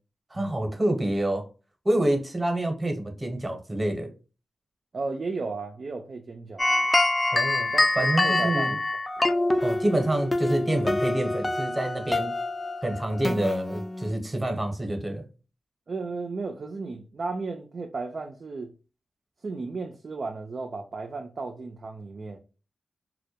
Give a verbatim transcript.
它好特别哦，我以为吃拉面要配什么煎饺之类的。呃，也有啊，也有配煎饺啊，哦，但反正就配起来当然是哦，基本上就是淀粉配淀粉是在那边很常见的，就是吃饭方式就对了。呃呃没有，可是你拉面配白饭是，是你面吃完了之后把白饭倒进汤里面，